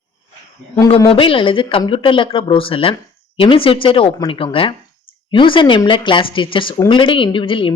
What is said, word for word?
உங்க மொபைல் அல்லது கம்ப்யூட்டர்ல இருக்கிற ப்ரௌசர்ல எம்எஸ் வெப்சைட்டை ஓபன் பண்ணிக்கோங்க. யூசர் நேம்ல கிளாஸ் டீச்சர்ஸ் உங்களுடைய இண்டிவிஜுவல்